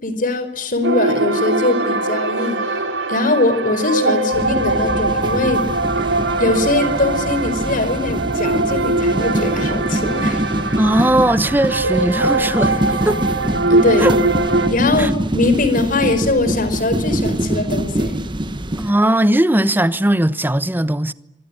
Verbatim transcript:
比较松软，有些就比较硬。然后我我是喜欢吃硬的那种，因为有些东西你是要一点嚼劲，你才会觉得好吃。哦，确实，你这么说。对，然后米饼的话，也是我小时候最喜欢吃的东西。哦，你是很喜欢吃那种有嚼劲的东西。